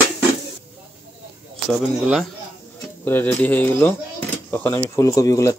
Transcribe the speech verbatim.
সয়াবিনগুলা পুরা রেডি হয়ে গেল। এখন আমি ফুলকপিগুলা